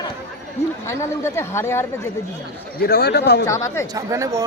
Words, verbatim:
Team ফাইনালে উঠেছে, হারে হারবে যেতে দিচ্ছে, যেটা হয় এটা পাবো চালাতে সাবধানে।